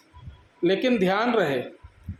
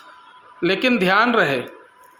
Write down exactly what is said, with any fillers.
लेकिन ध्यान रहे